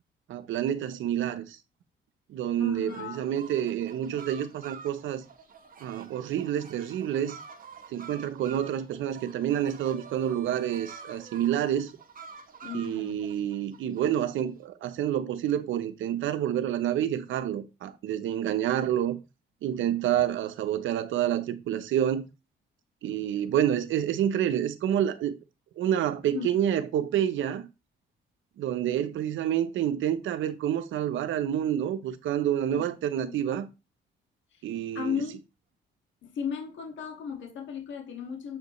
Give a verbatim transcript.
a planetas similares, donde precisamente en muchos de ellos pasan cosas uh, horribles, terribles. Se encuentra con otras personas que también han estado buscando lugares uh, similares y, y bueno, hacen, hacen lo posible por intentar volver a la nave y dejarlo, uh, desde engañarlo, intentar uh, sabotear a toda la tripulación. Y bueno, es, es, es increíble, es como la, una pequeña epopeya donde él precisamente intenta ver cómo salvar al mundo buscando una nueva alternativa. A Y mí sí, sí me han contado como que esta película tiene muchos